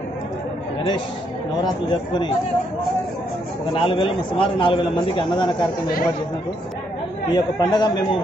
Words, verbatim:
గణేష్ నవరాత్రులు జరుపుకొని ఒక నాలుగు వేల సుమారు నాలుగు వేల మందికి అన్నదాన కార్యక్రమం ఏర్పాటు చేసినారు. ఈ యొక్క పండుగ మేము